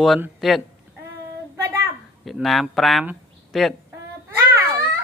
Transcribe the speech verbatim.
buồn tiết Việt Nam pram tiết